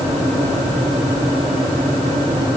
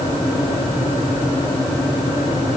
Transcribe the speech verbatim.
(no speech)